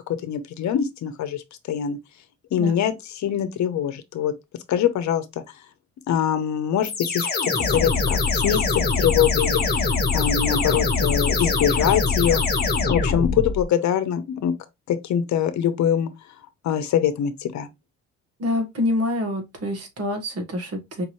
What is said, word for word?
какой-то неопределенности нахожусь постоянно, и Да. меня это сильно тревожит. Вот подскажи, пожалуйста, а, может быть, есть какие-то советы, как снизить эту тревогу или, а, наоборот, э, избежать ее. В общем, буду благодарна м, к каким-то любым а, советам от тебя. Да, понимаю вот твою ситуацию, то, что ты